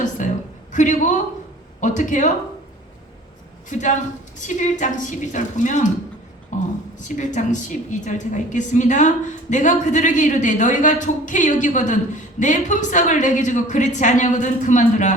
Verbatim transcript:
졌어요. 그리고 어떻게 해요? 구 장 십일 장 십이 절 보면 어, 십일 장 십이 절 제가 읽겠습니다. 내가 그들에게 이르되 너희가 좋게 여기거든 내 품삯을 내게 주고 그렇지 아니하거든 그만두라.